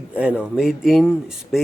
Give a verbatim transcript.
ano, made in Spain.